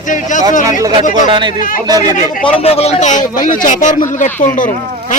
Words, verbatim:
అపార్ట్మెంట్లు కట్టుకోవడానికి తీసుకునేది అపార్ట్మెంట్లు కట్టుకుంటారు.